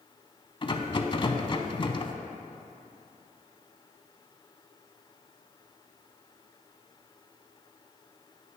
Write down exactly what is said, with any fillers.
(no speech)